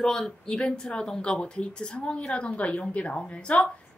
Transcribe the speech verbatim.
그런 이벤트라던가 뭐 데이트 상황이라던가 이런 게 나오면서